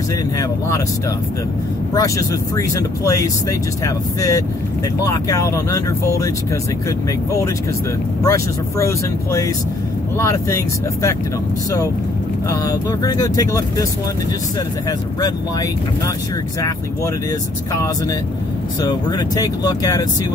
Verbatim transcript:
They didn't have a lot of stuff. The brushes would freeze into place. They'd just have a fit. They'd lock out on under voltage because they couldn't make voltage because the brushes were frozen in place. A lot of things affected them. So uh, we're going to go take a look at this one. It just said it has a red light. I'm not sure exactly what it is that's causing it. So we're going to take a look at it, see what